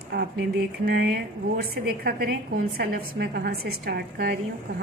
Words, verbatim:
आपने देखना है, गौर से देखा करें कौन सा लफ्ज़ मैं कहाँ से स्टार्ट कर रही हूँ, कहाँ